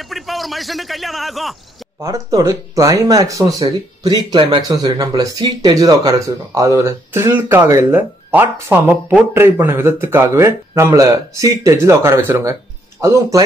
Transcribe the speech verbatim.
எப்படிப்பா ஒரு மனுஷனுக்கு கல்யாணம் ஆகும்? படத்தோட கிளைமேக்ஸும் சரி ப்ரீ கிளைமேக்ஸும் சரி நம்மள சீட் எஜ்ல உட்கார வச்சிருக்கோம். அதோட த்ரில்லுக்காக இல்ல, ஆர்ட் ஃபார்மை போர்ட்ரை பண்ண விதத்துக்காகவே நம்மள சீட் எஜ்ல உட்கார வச்சிருங்க. அதுவும்